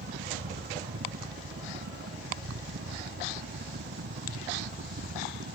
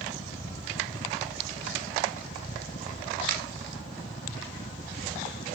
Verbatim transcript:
(no speech)